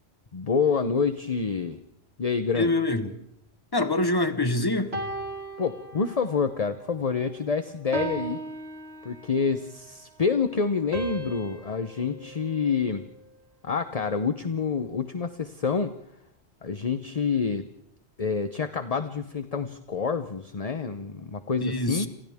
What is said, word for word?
Boa noite. E aí, E aí, meu grande? amigo? Cara, bora jogar um RPGzinho? Pô, por favor, cara, por favor, eu ia te dar essa ideia aí, porque s- pelo que eu me lembro, a gente. Ah, cara, o último, última sessão, a gente é, tinha acabado de enfrentar uns corvos, né? Uma coisa Isso. assim.